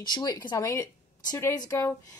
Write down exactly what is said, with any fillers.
chew it because I made it two days ago.